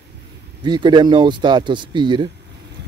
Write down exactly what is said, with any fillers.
Vehicle them now start to speed.